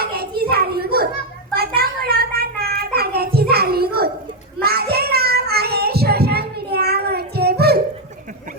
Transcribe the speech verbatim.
धाग्याची झाली गुत, पतंग उडवताना धाग्याची झाली गुत. माझे नाव आहे सोशल मीडियावरचे भूत.